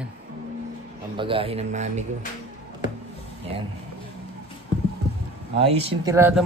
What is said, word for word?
Ang bagahe ng mami ko. Yan. Ayos yung tirada